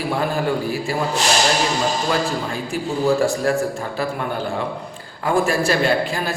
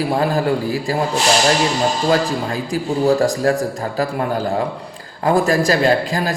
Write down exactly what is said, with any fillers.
मान हलवली तेव्हा तो कारागीर महत्त्वाची माहिती पुरवत असल्याचं थाटात म्हणाला, अहो त्यांच्या व्याख्यानाची